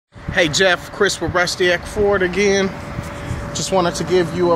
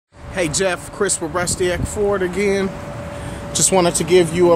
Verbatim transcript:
Hey Jeff, Chris with Rusty Eck Ford again. Just wanted to give you a